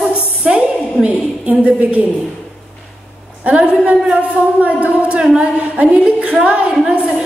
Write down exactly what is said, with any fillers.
what saved me in the beginning. And I remember I found my daughter and I, I nearly cried and I said,